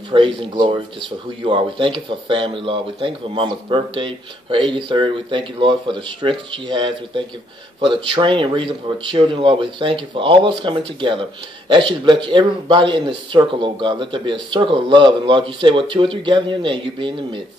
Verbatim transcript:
Praise and glory just for who you are. We thank you for family, Lord. We thank you for Mama's birthday, her eighty-third. We thank you, Lord, for the strength she has. We thank you for the training and reason for her children, Lord. We thank you for all of us coming together. Ask you to bless everybody in this circle, oh God. Let there be a circle of love. And Lord, you say, well, two or three gather in your name, you be in the midst.